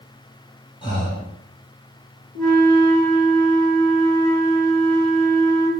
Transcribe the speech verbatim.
(no speech)